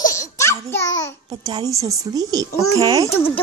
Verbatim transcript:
Daddy, but Daddy's asleep, okay?